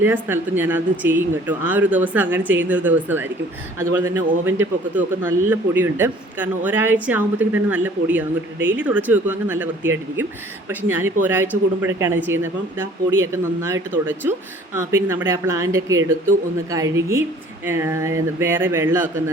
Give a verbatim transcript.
എല്ലാ സ്ഥലത്തും ഞാനത് ചെയ്യും കേട്ടോ. ആ ഒരു ദിവസം അങ്ങനെ ചെയ്യുന്നൊരു ദിവസമായിരിക്കും. അതുപോലെ തന്നെ ഓവൻ്റെ പൊക്കത്തും ഒക്കെ നല്ല പൊടിയുണ്ട്. കാരണം ഒരാഴ്ച ആകുമ്പോഴത്തേക്ക് തന്നെ നല്ല പൊടിയാകും കേട്ടോ. ഡെയിലി തുടച്ച് വെക്കുവാണെങ്കിൽ നല്ല വൃത്തിയായിട്ടിരിക്കും. പക്ഷേ ഞാനിപ്പോൾ ഒരാഴ്ച കൂടുമ്പോഴൊക്കെയാണ് ഇത് ചെയ്യുന്നത്. അപ്പം ഇതാ പൊടിയൊക്കെ നന്നായിട്ട് തുടച്ചു. പിന്നെ നമ്മുടെ ആ പ്ലാന്റൊക്കെ എടുത്തു ഒന്ന് കഴുകി വേറെ വെള്ളമൊക്കെ